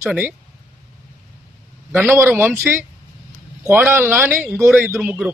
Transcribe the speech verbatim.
కూర్చొని గన్నవరం వంశీ, కోడాల నాని, ఇంకోరో ఇద్దరు ముగ్గురు